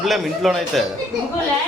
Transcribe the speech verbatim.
ఇంట్లోనైతే